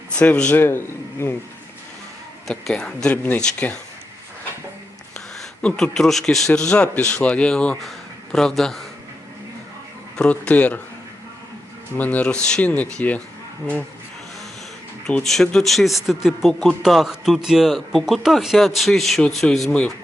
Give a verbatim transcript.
Це вже ну, таке, дрібнички. Ну, тут трошки ще ржа пішла, я його, правда, протер. У мене розчинник є. Ну, тут ще дочистити по кутах. Тут я по кутах я чищу оцю змивку.